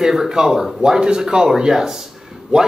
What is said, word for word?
Favorite color? White is a color, yes. White